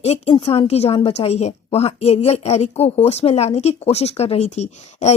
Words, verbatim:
एक इंसान की जान बचाई है। वहाँ एरियल एरिक को होश में लाने की कोशिश कर रही थी।